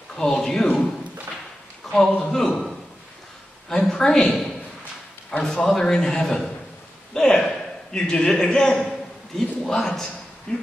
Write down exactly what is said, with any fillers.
Called you? Called who? I'm praying. Our Father in heaven. There, you did it again. Did what?